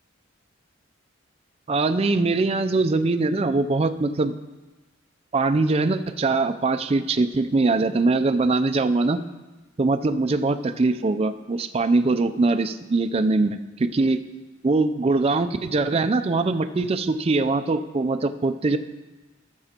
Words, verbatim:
आ, नहीं, मेरे यहाँ जो जमीन है ना वो बहुत मतलब पानी जो है ना चार पांच फीट छह फीट में ही आ जाता है। मैं अगर बनाने जाऊंगा ना तो मतलब मुझे बहुत तकलीफ होगा उस पानी को रोकना और इस ये करने में, क्योंकि वो गुड़गांव की जगह है ना, तो वहां पे मिट्टी तो सूखी है, वहां तो वो मतलब खोदते